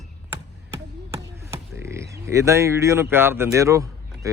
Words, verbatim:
ਤੇ ਇਦਾਂ ਹੀ ਵੀਡੀਓ ਨੂੰ ਪਿਆਰ ਦਿੰਦੇ ਰਹੋ।